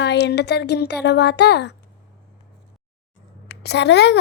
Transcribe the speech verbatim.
ఆ ఎండ తరిగిన తర్వాత సరదాగా